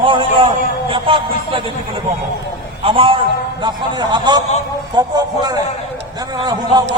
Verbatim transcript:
ব্যাপক দৃশ্য দেখিবলৈ পাব। আমাৰ নাচনিৰ হাতত কপৌ ফুলেৰে যেনেদৰে